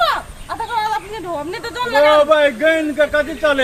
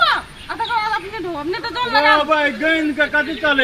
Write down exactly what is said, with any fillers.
आता का आपने दो हमने तो जोन लगा भाई गैन का काटी चले